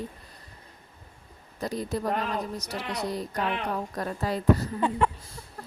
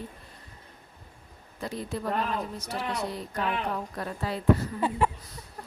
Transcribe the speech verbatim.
तरी इथे बघा माझे मिस्टर कसे काव काव करत आहेत.